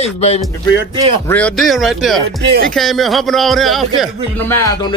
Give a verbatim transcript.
baby. The real deal. Real deal right there. Real deal. He came here humping all that. I don't care.